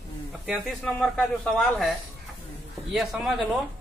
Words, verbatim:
तैंतीस नंबर का जो सवाल है ये समझ लो